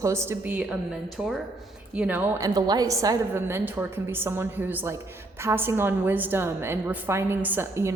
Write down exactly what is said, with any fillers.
supposed to be a mentor, you know, and the light side of a mentor can be someone who's like passing on wisdom and refining some, you